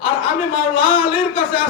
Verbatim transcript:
আর আমি মাওলা আলীর কাছে